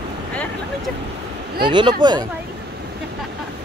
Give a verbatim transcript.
Tranquilo pues.